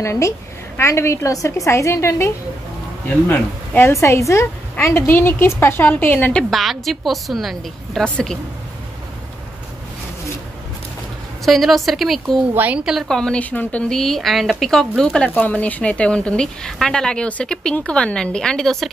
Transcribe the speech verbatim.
అండి. అండ్ వీటిలో వచ్చరికి సైజ్ ఏంటండి? L madam, L size. And దీనికి స్పెషాలిటీ ఏంటంటే బ్యాక్ జిప్ వస్తుందండి డ్రెస్కి. సో ఇందులో వచ్చరికి మీకు వైన్ కలర్ కాంబినేషన్ ఉంటుంది and peacock blue colour combination అయితే ఉంటుంది. అండ్ అలాగే వచ్చరికి పింక్ వన్ అండి. అండ్ ఇది వచ్చరికి